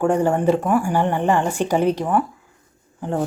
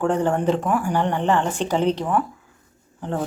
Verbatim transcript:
கூட இதில் வந்திருக்கும். அதனால் நல்லா அலசி கழுவிக்குவோம். நல்லா